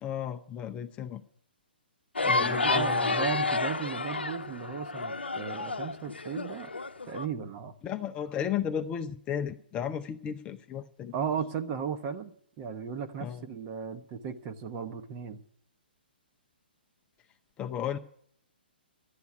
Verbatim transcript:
آه، لأ ده يتسمع. ده ده امتداد لباد بويز اللي هو سنة خمسة وتسعين ده تقريبا. اه لأ هو هو تقريبًا ده باد بويز التالت، ده عمل فيه اتنين في في واحد تاني. اه اه تصدق هو فعلا يعني بيقول لك نفس آه. الديتكتيفز برضه اتنين. طب أقول